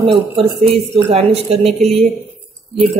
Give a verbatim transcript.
मैं ऊपर से इसको गार्निश करने के लिए ये